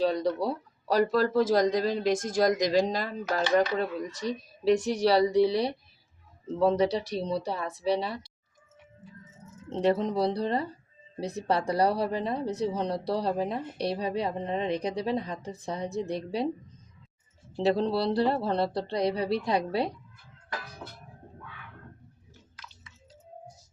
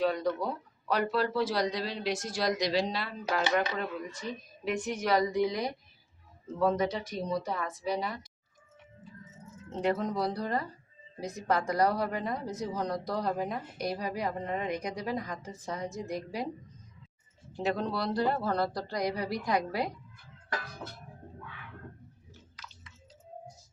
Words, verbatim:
জল দেবো, অল্প অল্প জল দেবেন, বেশি জল দেবেন না। আমি বারবার করে বলছি, বেশি জল দিলে বন্ধটা ঠিক মতো আসবে না। দেখুন বন্ধুরা, বেশি পাতলাও হবে না, বেশি ঘনত্বও হবে না। এইভাবে আপনারা রেখে দেবেন, হাতের সাহায্যে দেখবেন। দেখুন বন্ধুরা, ঘনত্বটা এভাবেই থাকবে।